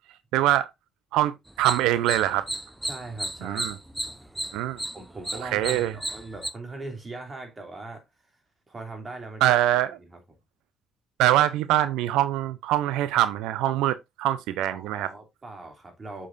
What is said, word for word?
เรียกว่าห้องทำเองเลยเหรอครับใช่ครับใช่ผมผมก็ได้แบบค่อนข้างที่จะยากแต่ว่าพอทำได้แล้วมันแต่ครับผมแปลว่าที่บ้านมีห้องห้องให้ทำนะห้องมืดห้องสีแดงใช่ไหมครับเปล่าครับเรา